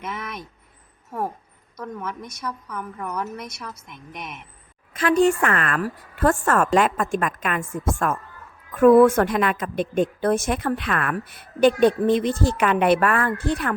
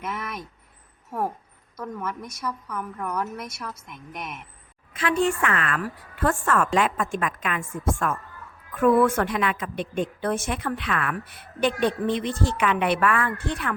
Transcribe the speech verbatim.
ได้ หก. ต้นมอสไม่ชอบความร้อนไม่ชอบแสงแดดขั้นที่สามทดสอบและปฏิบัติการสืบเสาะครูสนทนากับเด็กๆโดยใช้คำถามเด็กๆมีวิธีการใดบ้างที่ทำ